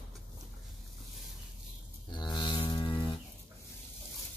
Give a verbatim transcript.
(no speech)